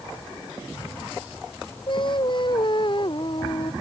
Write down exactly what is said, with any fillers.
(no speech)